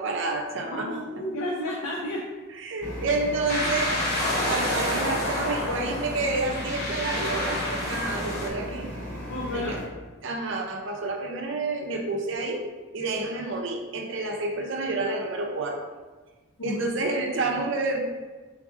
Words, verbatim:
Para chama. Entonces, ahí me quedé así esperando. Ajá, estoy aquí. Ajá, pasó la primera vez, me puse ahí y de ahí no me moví. Entre las seis personas yo era la número cuatro. Y entonces el chamo me